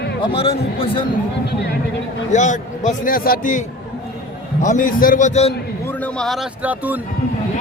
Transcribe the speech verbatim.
आमरण उपोषण या बसण्यासाठी आम्ही सर्वजण पूर्ण महाराष्ट्रातून